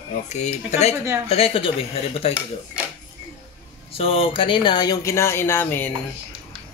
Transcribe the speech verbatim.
Okay, tagay, tagay ko jo, be. Haributay ko jo. So, kanina, yung kinain namin,